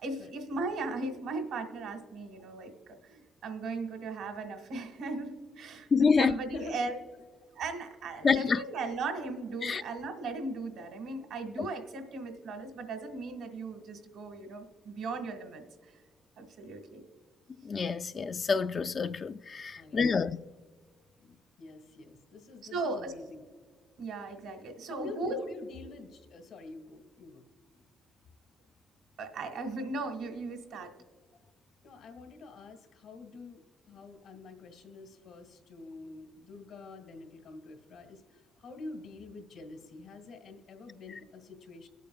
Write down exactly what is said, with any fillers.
if if my uh, if my partner asks me, you know, like I'm going to have an affair with Yeah. somebody else, and I, definitely I'll not him do I'll not let him do that. I mean, I do accept him with flawless, but doesn't mean that you just go, you know, beyond your limits. Absolutely. Yes, yes, so true, so true. I Well, yes, yes. This is this is So, amazing. yeah, exactly. How do So, you how do who's you deal with? j- Uh, sorry, you go. You go. I, I no, you you start. No, I wanted to ask how do how and my question is first to Durga, then it'll come to Ifra. Is how do you deal with jealousy? Has there an, ever been a situation